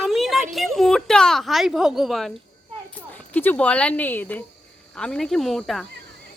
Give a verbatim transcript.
আমি নাকি মোটা, হাই ভগবান, কিছু বলার নেই এদের, আমি নাকি মোটা।